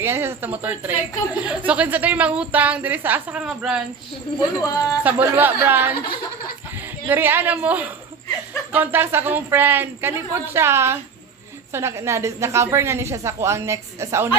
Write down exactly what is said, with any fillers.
Yan sa motor trade. So, kinsa tayo mangutang, diri sa asa ka nga branch? Bulwa. Sa Bulwa branch. Diri ana mo. Contact sa akong friend. Kanipod siya. So, na, na, na-cover na ni siya sa kuang next, sa una.